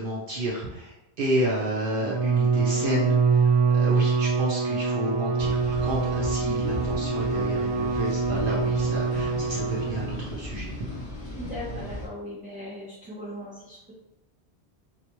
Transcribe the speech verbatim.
mentir et heu, une idée saine, heu, oui, je pense qu'il faut mentir. Par contre, heu, si l'intention est derrière est mauvaise, ben là oui, ça ça ça devient un autre sujet. D'accord, d'accord, oui, beh, je te rejoins aussi sur ce